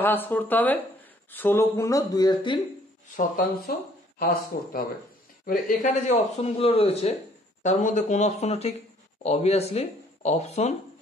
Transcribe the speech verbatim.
হ্রাস করতে হবে, ষোলো পূর্ণ দুইয়ের তিন শতাংশ হ্রাস করতে হবে। এবারে এখানে যে অপশনগুলো রয়েছে তার মধ্যে কোন অপশনটা ঠিক? Obviously option